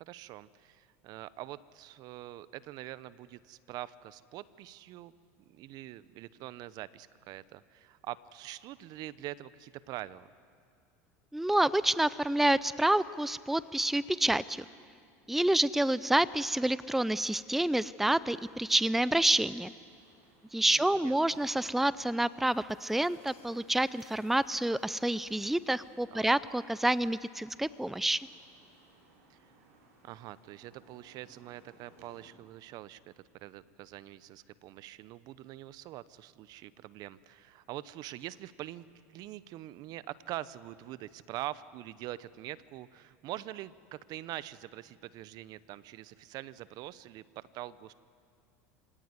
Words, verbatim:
Хорошо. Э, А вот э, это, наверное, будет справка с подписью или электронная запись какая-то. А существуют ли для этого какие-то правила? Ну, обычно оформляют справку с подписью и печатью, или же делают запись в электронной системе с датой и причиной обращения. Еще Ясно. можно сослаться на право пациента получать информацию о своих визитах по порядку оказания медицинской помощи. Ага, то есть это получается моя такая палочка-выручалочка, этот порядок оказания медицинской помощи. Ну, буду на него ссылаться в случае проблем. А вот слушай, если в поликлинике у м- мне отказывают выдать справку или делать отметку, можно ли как-то иначе запросить подтверждение там через официальный запрос или портал